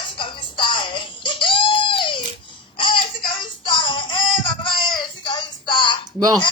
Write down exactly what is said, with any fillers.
Esse cara está, é. Esse cara está, é. Esse cara está. Bom.